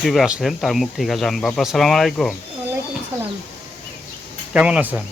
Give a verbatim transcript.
আসলেন তার মুখ থেকে জানবো। আপা আসসালামু আলাইকুম। ওয়ালাইকুম সালাম। কেমন আছেন?